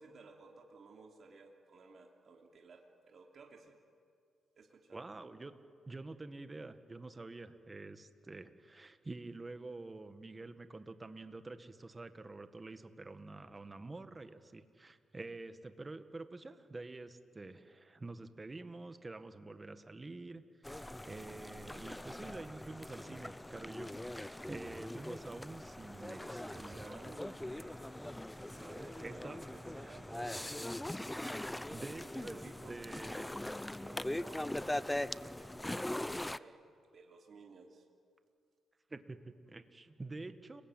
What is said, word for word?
de la foto, pero no me gustaría ponerme a, a ventilar, pero creo que sí. He escuchado. Wow, yo, yo no tenía idea, yo no sabía. Este, y luego Miguel me contó también de otra chistosada que Roberto le hizo, pero a una, a una morra y así. Este, pero, pero pues ya, de ahí este, nos despedimos, quedamos en volver a salir. Eh, y pues sí, de ahí nos fuimos al cine, Caro y yo. Eh, fuimos a un cine. Está. De, de, Quý không cái ta tê de los niños. De hecho,